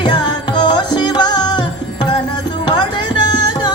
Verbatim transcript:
(no speech)